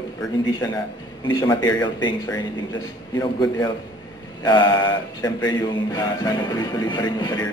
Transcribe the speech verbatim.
or hindi siya na hindi siya material things or anything, just you know good health. Uh, Siyempre yung uh, sana tuloy-tuloy pa rin yung career